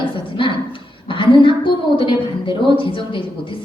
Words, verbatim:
있었지만 많은 학부모들의 반대로 제정되지 못했습니다.